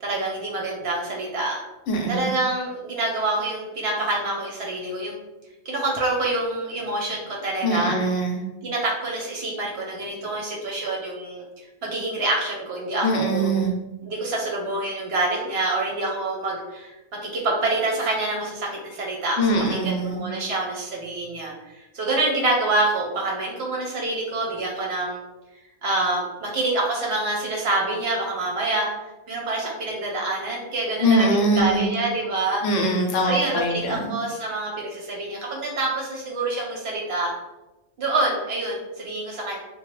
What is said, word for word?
talagang hindi magandang salita, Mm. talagang ginagawa ko yung pinapakalma ko yung sarili ko, yung kinokontrol ko yung emotion ko talaga. Mm. Tinatakbo na sa isipan ko na ganito ang sitwasyon yung magiging reaction ko, hindi ako Mm. hindi ko sasalubungin yung galit niya or hindi ako mag makikipagpalitan sa kanya ng masasakit na salita. So, pakinggan ko Mm. muna siya, ano sasabihin niya. So, gano'n ginagawa ko, pakalmahin ko muna sarili ko, bigyan ko ng, ah, makinig ako sa mga sinasabi niya, baka mamaya meron pala siyang pinagdadaanan kaya gano'n talaga yung ugali Mm. niya, 'di ba? Mm, So, tama po ayun kayo makinig diyan. ako sa mga pinagsasabi niya. Kapag natapos na siguro siyang magsalita, doon, ayun, sabihin ko sa kan